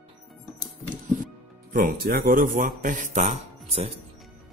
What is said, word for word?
Pronto, e agora eu vou apertar, certo?